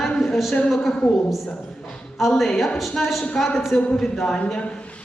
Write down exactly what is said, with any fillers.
Шерлока Холмса. Але я починаю шукати це оповідання.